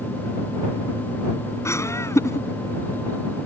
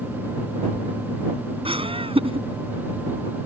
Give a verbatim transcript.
(no speech)